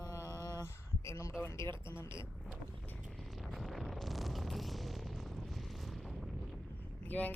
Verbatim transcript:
നമ്മുടെ വണ്ടി കിടക്കുന്നുണ്ട്. എനിക്ക്